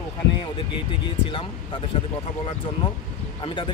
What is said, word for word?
ওখানে ওদের গেটে গিয়েছিলাম তাদের সাথে কথা বলার জন্য। আমি তাদের